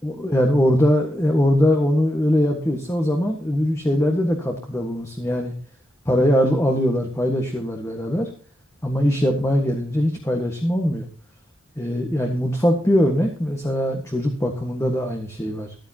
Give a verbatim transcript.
O- Yani orada e, orada onu öyle yapıyorsa o zaman öbür şeylerde de katkıda bulunsun. Yani parayı al- alıyorlar, paylaşıyorlar beraber. Ama iş yapmaya gelince hiç paylaşım olmuyor. E, yani mutfak bir örnek. Mesela çocuk bakımında da aynı şey var.